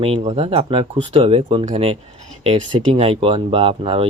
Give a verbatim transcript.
main কথা আপনার খুঁজতে হবে কোনখানে এর সেটিং আইকন বা আপনার ওই